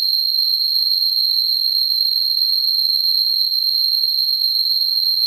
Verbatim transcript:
(no speech)